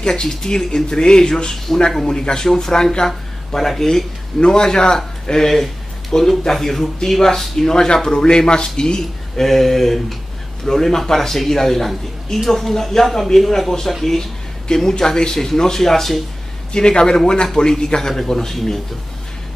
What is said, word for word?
que existir entre ellos una comunicación franca para que no haya eh, conductas disruptivas y no haya problemas y eh, problemas para seguir adelante. Y lo ya también una cosa que es que muchas veces no se hace, tiene que haber buenas políticas de reconocimiento.